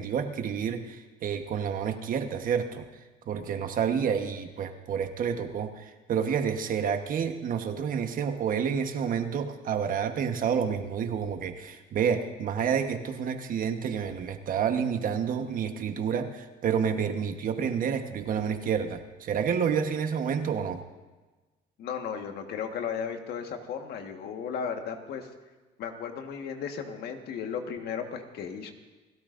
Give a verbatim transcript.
iba a escribir eh, con la mano izquierda, ¿cierto? Porque no sabía y pues por esto le tocó. Pero fíjate, ¿será que nosotros en ese, o él en ese momento habrá pensado lo mismo? Dijo como que, vea, más allá de que esto fue un accidente que me, me estaba limitando mi escritura, pero me permitió aprender a escribir con la mano izquierda. ¿Será que él lo vio así en ese momento o no? No, no, yo no creo que lo haya visto de esa forma. Yo, la verdad, pues me acuerdo muy bien de ese momento y él lo primero, pues, que hizo.